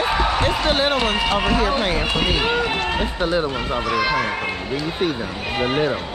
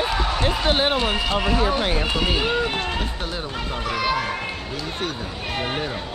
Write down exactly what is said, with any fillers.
It's the little ones over here playing for me. It's the little ones over there playing for me. Do you see them? The little ones.